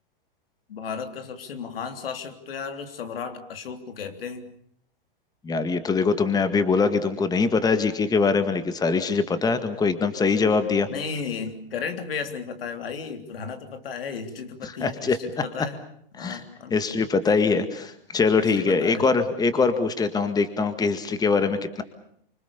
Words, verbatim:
भारत का सबसे महान शासक तो यार सम्राट अशोक को कहते हैं। यार ये तो देखो, तुमने अभी बोला कि तुमको नहीं पता है जीके के बारे में, लेकिन सारी चीजें पता है तुमको, एकदम सही जवाब दिया। नहीं, करंट अफेयर्स नहीं पता है भाई, पुराना तो पता है, हिस्ट्री तो पती है, हिस्ट्री तो पता है। अच्छा, हाँ हाँ। हिस्ट्री पता ही है। चलो हिस्ट्री ठीक है, पता एक है। और एक और पूछ लेता हूँ, देखता हूँ कि हिस्ट्री के बारे में कितना